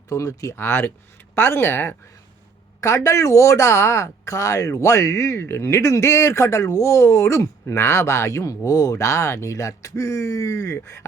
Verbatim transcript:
தொண்ணூற்றி ஆறு. பாருங்கள், கடல் ஓடா கால்வள் நெடுந்தேர் கடல் ஓடும் நாவாயும் ஓடா நிலத்து.